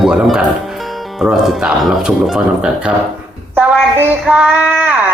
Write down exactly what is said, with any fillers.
บัวน้ำกันรอติดตามรับชมรับฟังน้ำกันครับสวัสดีค่ะ